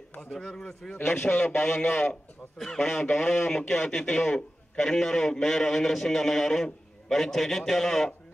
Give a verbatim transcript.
election లో భాగంగా మన గౌరవ ముఖ్య అతిథులు కరీంనగర్ మేయర్ రవీంద్ర సింగ్ అన్న గారు, మరి జగిత్యాల